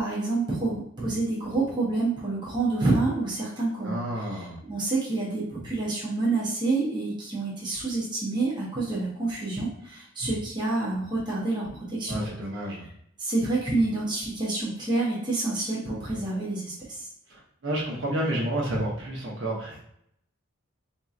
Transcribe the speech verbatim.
Par exemple, pro poser des gros problèmes pour le grand dauphin ou certains coraux. Ah, On sait qu'il y a des populations menacées et qui ont été sous-estimées à cause de la confusion, ce qui a euh, retardé leur protection. ah, c'est dommage. C'est vrai qu'une identification claire est essentielle pour préserver les espèces. Non, je comprends bien, mais j'aimerais en savoir plus encore.